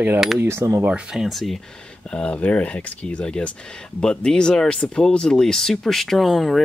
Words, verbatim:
Check it out, we'll use some of our fancy uh, Vera hex keys, I guess. But these are supposedly super strong